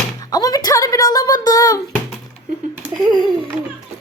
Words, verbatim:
Ama bir tane bile alamadım.